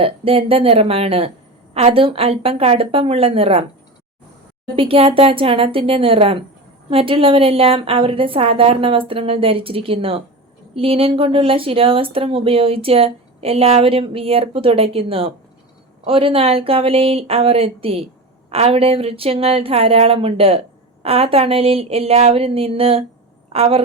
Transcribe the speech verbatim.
ഇതെന്ത നിറമാണ്? അതും അല്പം കടുപ്പമുള്ള നിറം, വെളുപ്പിക്കാത്ത ചണത്തിന്റെ നിറം. മറ്റുള്ളവരെല്ലാം അവരുടെ സാധാരണ വസ്ത്രങ്ങൾ ധരിച്ചിരിക്കുന്നു. ലിനൻ കൊണ്ടുള്ള ശിരോവസ്ത്രം ഉപയോഗിച്ച് എല്ലാവരും വിയർപ്പ് തുടയ്ക്കുന്നു. ഒരു നാൾ കവലയിൽ അവർ എത്തി. അവിടെ വൃക്ഷങ്ങൾ ധാരാളമുണ്ട്. ആ തണലിൽ എല്ലാവരും നിന്ന് അവർ